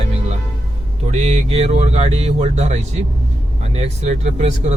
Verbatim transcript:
टायमिंगला थोडी गेअरवर गाडी होल्ड धरायची आणि ॲक्सिलेटर प्रेस करत